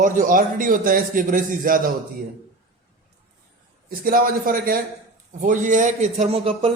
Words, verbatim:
और जो आरटीडी होता है इसकी एक्यूरेसी ज़्यादा होती है। इसके अलावा जो फ़र्क है वो ये है कि थर्मोकपल